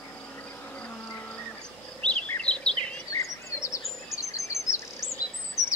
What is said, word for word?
(no speech)